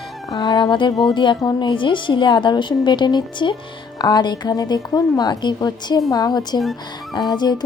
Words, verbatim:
আর আমাদের বৌদি এখন এই যে শিলে আদা রসুন বেটে নিচ্ছে। আর এখানে দেখুন মা কী করছে, মা হচ্ছে যেহেতু